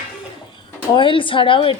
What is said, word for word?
oil ছাড়াও